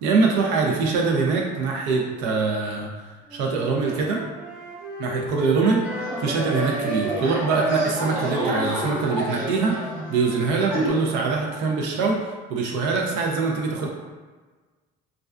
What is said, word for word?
يا اما تروح عادي في شادر هناك ناحيه آه، شاطئ رمل كده، ناحيه كوبري رمل، في شادر هناك كبير، تروح بقى تنقي السمكه اللي انت عايزها، السمكه اللي بتنقيها بيوزنها لك وتقول له سعرها كام بالشوي وبيشويها لك، ساعه زي ما تيجي تاخد